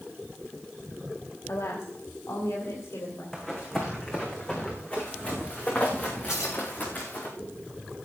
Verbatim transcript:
Alas, all the evidence giveth life.